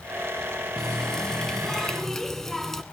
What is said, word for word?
(no speech)